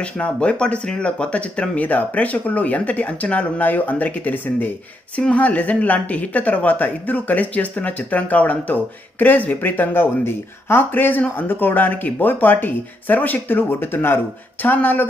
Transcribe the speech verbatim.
కృష్ణ బోయపాటి శ్రీనుల కొత్త చిత్రం మీద ప్రేక్షకుల్లో ఎంతటి అంచనాలున్నాయో అందరికీ తెలిసిందే. సింహ, లెజెండ్ లాంటి హిట్ల తర్వాత ఇద్దరు కలిసి చేస్తున్న చిత్రం కావడంతో క్రేజ్ విపరీతంగా ఉంది. ఆ క్రేజ్ ను అందుకోవడానికి బోయపాటి సర్వశక్తులు ఒడ్డుతున్నారు. చాన్నాళ్లుగా